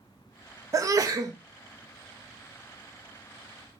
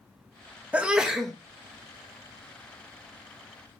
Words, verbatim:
(no speech)